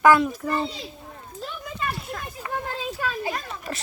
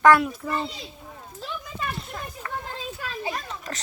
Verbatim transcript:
Pan utknął. Zróbmy tak, trzymaj się dwoma rękami.